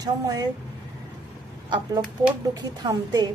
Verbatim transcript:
त्याच्यामुळे आपलं पोटदुखी थांबते